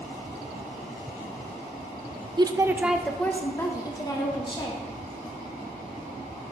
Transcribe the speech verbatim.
You'd better drive the horse and buggy into that open shed.